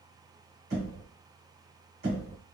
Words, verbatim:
(no speech)